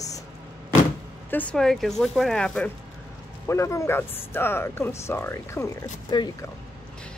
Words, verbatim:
this way, because look what happened. One of them got stuck. I'm sorry. Come here. There you go.